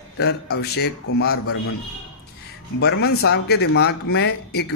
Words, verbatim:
Doctor Abhishek Kumar Burman. Burman साहब के दिमाग में एक